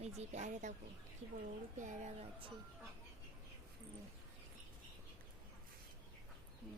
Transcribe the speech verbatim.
ওই যে পেয়ারা দেখো কি বড় বড় পেয়ারা গাছে।